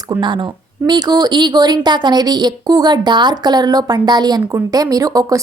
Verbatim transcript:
తీసుకున్నాను. మీకు ఈ గోరింటాక్ అనేది ఎక్కువగా డార్క్ కలర్లో పండాలి అనుకుంటే మీరు ఒక